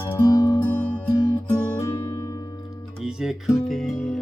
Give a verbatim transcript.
이제 그대